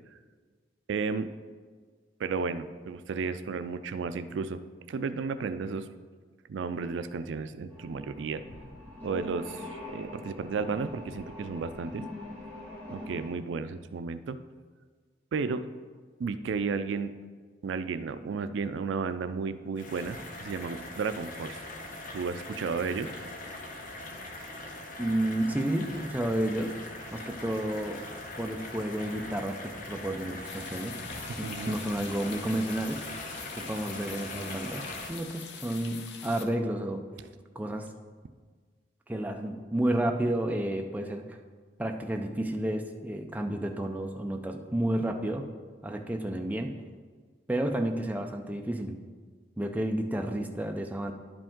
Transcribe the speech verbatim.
Em, pero bueno, me gustaría explorar mucho más, incluso, tal vez no me aprenda esos nombres de las canciones en su mayoría, o de los eh, participantes de las bandas, porque siento que son bastantes, aunque muy buenos en su momento, pero vi que hay alguien, alguien, no, más bien una banda muy, muy buena, que se llama Dragon Force. ¿Tú has escuchado de ellos? Mm, sí, he escuchado de ellos, más que todo por el juego de guitarras que proponen las canciones. No son algo muy convencional que podemos ver en otras bandas, sino que son arreglos o cosas que las hacen muy rápido, eh, puede ser prácticas difíciles, eh, cambios de tonos o notas muy rápido, hace que suenen bien, pero también que sea bastante difícil. Veo que el guitarrista de esa banda